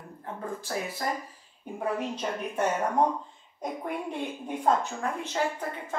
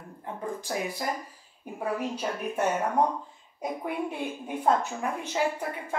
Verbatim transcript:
abruzzese in provincia di Teramo, e quindi vi faccio una ricetta che fa